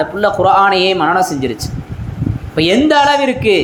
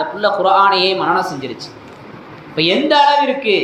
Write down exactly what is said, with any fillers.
புள்ள குர்ஆனையே மனனம் செஞ்சிருச்சு. இப்போ எந்த அளவிற்கு